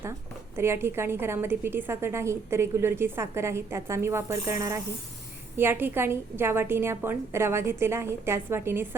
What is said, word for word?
शकता. तर या ठिकाणी घरामध्ये पिठी साखर नाही तर रेग्युलर जी साखर आहे त्याचा मी वापर करणार आहे. या ठिकाणी ज्या वाटीने आपण रवा घेतलेला आहे त्याच वाटीने